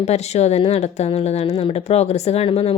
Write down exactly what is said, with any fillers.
പരിശോധന നടത്തുക എന്നുള്ളതാണ്. നമ്മുടെ പ്രോഗ്രസ് കാണുമ്പോൾ നമുക്ക്